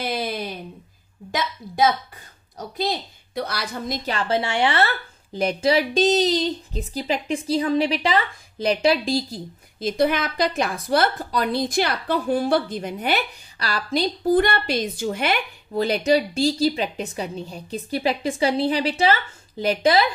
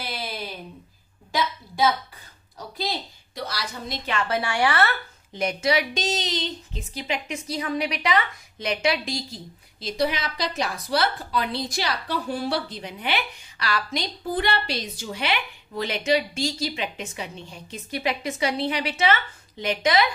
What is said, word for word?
ड duck. Okay, तो आज हमने क्या बनाया, लेटर डी। किसकी प्रैक्टिस की हमने बेटा, लेटर डी की। ये तो है आपका क्लास वर्क और नीचे आपका होमवर्क गिवन है। आपने पूरा पेज जो है वो लेटर डी की प्रैक्टिस करनी है। किसकी प्रैक्टिस करनी है बेटा, लेटर